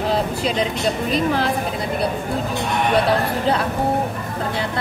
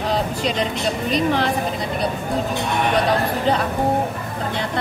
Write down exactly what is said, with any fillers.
uh, usia dari tiga puluh lima sampai dengan tiga puluh tujuh, dua tahun sudah aku ternyata